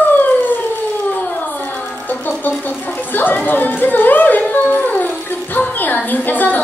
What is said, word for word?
했어? 진짜 왜? 그 펑이 아니고